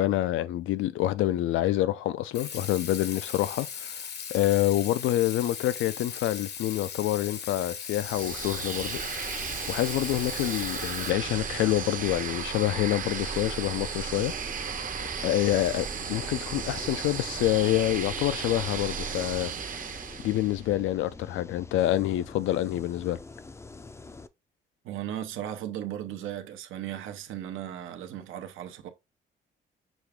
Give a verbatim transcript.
أنا يعني دي ال واحدة من اللي عايز أروحهم أصلًا، واحدة من البلاد اللي نفسي أروحها. آآ وبرضه هي زي ما قُلت لك هي تنفع الاتنين يعتبر، ينفع سياحة وشغل برضه، وحاسس برضه هناك ال العيشة هناك حلوة برضه، يعني شبه هنا برضه شوية، شبه مصر شوية. آآ هي ممكن تكون أحسن شوية، بس هي يعتبر شبهها برضه، فدي بالنسبة لي يعني أكتر حاجة. أنت أنهي تفضّل أنهي بالنسبة لك؟ وانا الصراحة افضل برضو زيك اسبانيا، حاسس ان انا لازم اتعرف على ثقافة